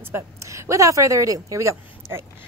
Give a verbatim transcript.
But without further ado, here we go. All right.